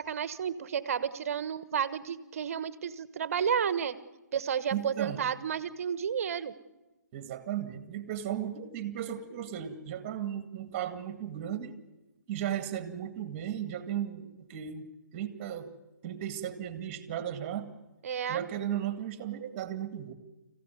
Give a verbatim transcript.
sacanagem também, porque acaba tirando vaga de quem realmente precisa trabalhar, né? O pessoal já é então, aposentado, mas já tem um dinheiro. Exatamente. E o pessoal muito antigo, o pessoal que, ou seja, já está num cargo muito grande, que já recebe muito bem, já tem o quê? trinta, trinta e sete anos de estrada já, é. já querendo ou não, tem uma estabilidade muito boa.